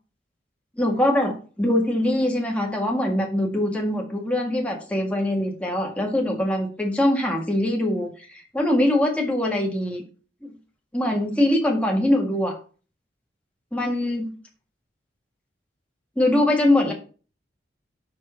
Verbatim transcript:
หนูก็แบบดูซีรีส์ใช่ไหมคะ แต่ว่าเหมือนแบบหนูดูจนหมดทุกเรื่องที่แบบเซฟไว้ในลิสต์แล้วอะแล้วคือหนูกำลังเป็นช่วงหาซีรีส์ดูแล้วหนูไม่รู้ว่าจะดูอะไรดีเหมือนซีรีส์ก่อนๆที่หนูดูอะมันหนูดูไปจนหมดแล้ว